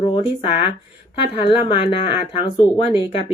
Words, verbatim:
โรที่สาถ้าทันละมานาอาจทางสุวะเนกา